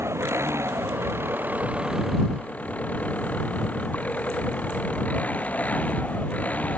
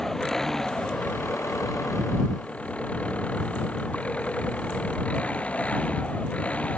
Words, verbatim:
(no speech)